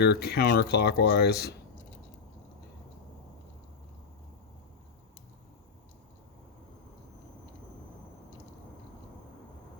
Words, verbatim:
here counterclockwise.